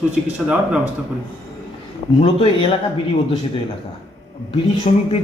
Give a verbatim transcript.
সুচিকিৎসা দেওয়ার ব্যবস্থা করি। মূলত এই এলাকা বিড়ি অধ্যুষিত এলাকা, বিড়ি শ্রমিকদের